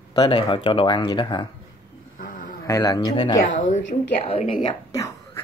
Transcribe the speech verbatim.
Tới đây họ cho đồ ăn gì đó hả? Hay là như thế nào? Chợ, xuống chợ này gặp chồng.